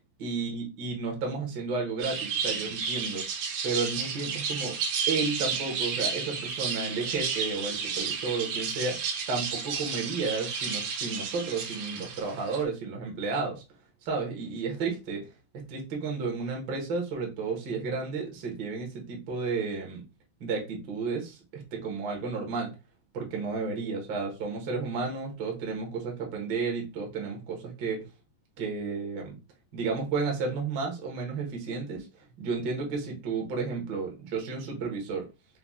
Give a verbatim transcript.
y, y no estamos haciendo algo gratis, o sea, yo entiendo, pero al mismo tiempo es como él tampoco, o sea, esa persona, el jefe o el supervisor o quien sea, tampoco comería sin, nos- sin nosotros, sin los trabajadores, sin los empleados, ¿sabes? Y, y es triste, es triste cuando en una empresa, sobre todo si es grande, se lleven ese tipo de, de actitudes este, como algo normal, porque no debería, o sea, somos seres humanos, todos tenemos cosas que aprender y todos tenemos cosas que, que digamos, pueden hacernos más o menos eficientes. Yo entiendo que si tú, por ejemplo, yo soy un supervisor